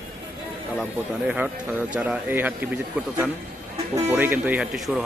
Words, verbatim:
কালাম প্রধানের হাট। যারা এই হাটটি ভিজিট করতে চান খুব ভোরেই কিন্তু এই হাটটি শুরু